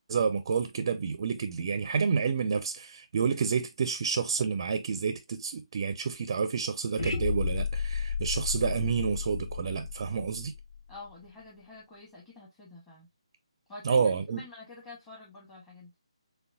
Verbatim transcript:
كذا مقال كده بيقولك ال- يعني حاجه من علم النفس، بيقولك ازاي تكتشفي الشخص اللي معاكي، ازاي تكتش... يعني تشوفي تعرفي الشخص ده كذاب ولا لا، الشخص ده امين وصادق ولا لا. فاهمه قصدي؟ اه، دي حاجة دي حاجة كويسة، اكيد هتفيدها فعلا، وهتفيدني انا اه. كمان، ما انا كده كده اتفرج برضو على الحاجات دي.